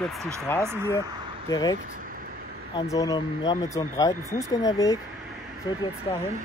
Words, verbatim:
Jetzt die Straße hier direkt an so einem, ja, mit so einem breiten Fußgängerweg führt jetzt dahin.